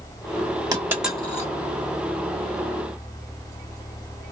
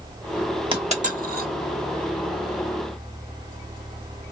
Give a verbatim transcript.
(no speech)